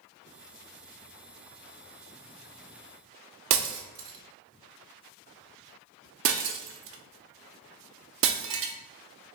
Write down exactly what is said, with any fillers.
(no speech)